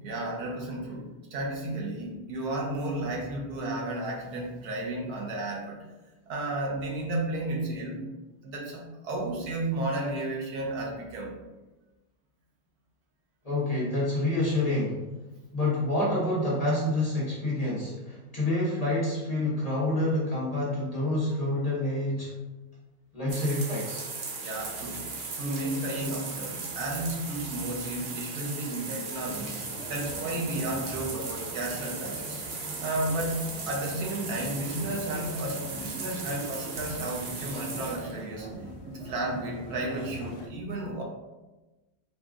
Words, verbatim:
Yeah, one hundred percent true. Statistically, you are more likely to have an accident driving on the airport uh, than in the plane itself. That's how safe modern aviation has become. Okay, that's reassuring. But what about the passengers' experience? Today, flights feel crowded compared to those golden age luxury flights. Yeah, true. Too many flying options. Airlines push more seats, especially in economy. That's why we all joke about casual classes. Uh, but at the same time, business and first, business and first class have become ultra luxurious with flat bed, private chute, even